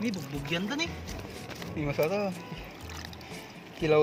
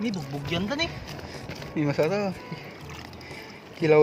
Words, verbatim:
Ini bugbog yan doon eh. Hindi masarap. Kilaw